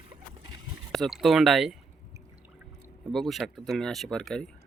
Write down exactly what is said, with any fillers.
तोंड आहे, बघू शकता तुम्ही अशा प्रकारे.